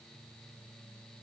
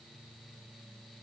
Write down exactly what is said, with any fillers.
(no speech)